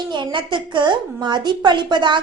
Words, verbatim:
எண்ணத்துக்கு மதிப்பளிப்பதாக